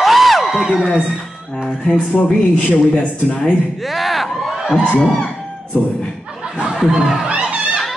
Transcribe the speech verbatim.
Thank you guys. Uh, thanks for being here with us tonight. Yeah. 맞죠? 좋아요.